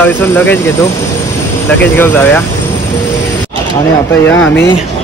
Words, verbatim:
Luggage घेतो, luggage घेऊन जाऊया. आणि आता या आम्ही